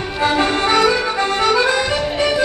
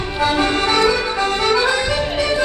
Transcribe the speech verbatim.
(no speech)